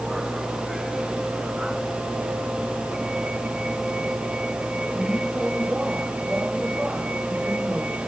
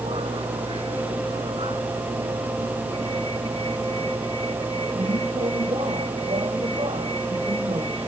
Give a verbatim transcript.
(no speech)